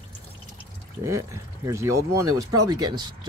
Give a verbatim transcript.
Yeah, here's the old one. It was probably getting